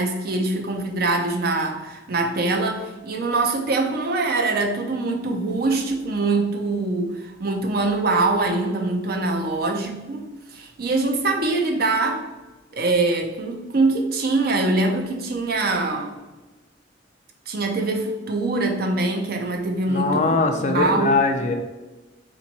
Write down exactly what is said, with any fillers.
que eles ficam vidrados na, na tela, e no nosso tempo não era, era tudo muito rústico, muito, muito manual ainda, muito analógico, e a gente sabia lidar é, com, com o que tinha. Eu lembro que tinha, tinha T V Futura também, que era uma T V muito Nossa, é verdade.